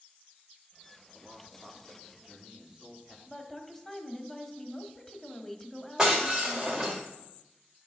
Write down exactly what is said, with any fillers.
But Doctor Simon advised me most particularly to go out and get some sun.